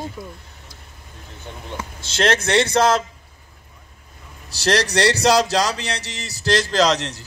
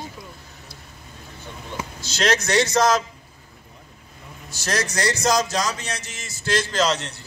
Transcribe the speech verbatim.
शेख ज़हीर साहब शेख ज़हीर साहब जहाँ भी हैं जी स्टेज पे आ जाएं जी।